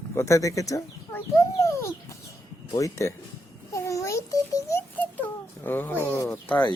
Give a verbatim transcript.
কোথায় দেখেছো? ওইতে। ও তাই।